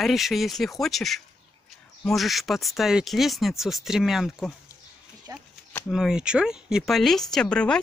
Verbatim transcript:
Ариша, если хочешь, можешь подставить лестницу, стремянку. И чё? Ну и чё? И полезть, обрывать.